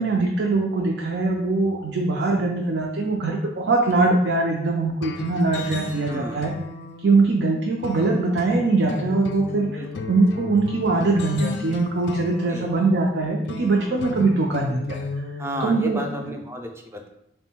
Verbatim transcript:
मैंने अधिकतर लोगों को देखा है वो जो बाहर गलतियाँ लाते हैं वो घर पे बहुत लाड-प्यार एकदम उनको इतना लाड-प्यार दिया जाता है कि उनकी गलतियों को गलत बताया ही नहीं जाता है और वो फिर उनको उनकी वो आदत बन जाती है, उनका वो चरित्र ऐसा बन जाता है क्योंकि बचपन में कभी टोका नहीं गया। तो हाँ, ये ये बात आपने बहुत अच्छी बताई।